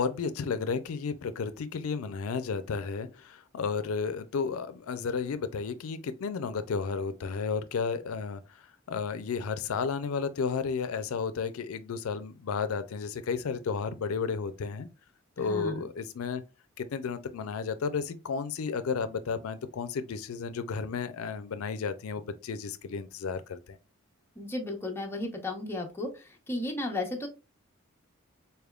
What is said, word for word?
और भी अच्छा लग रहा है कि ये प्रकृति के लिए मनाया जाता है। और तो अ, ज़रा ये बताइए कि ये कितने दिनों का त्योहार होता है? और क्या अ अ, ये हर साल आने वाला त्योहार है या ऐसा होता है कि एक दो साल बाद आते हैं? जैसे कई सारे त्योहार बड़े-बड़े होते हैं, हाँ। तो इसमें कितने दिनों तक मनाया जाता है? और ऐसी कौन-सी अगर आप बता पाएँ तो कौन-सी डिशेज़ हैं जो घर में अ, बनाई जाती हैं, वो बच्चे जिसके लिए इंतज़ार करते हैं? जी, बिल्कुल, मैं वही बताऊँगी आपको कि ये ना वैसे तो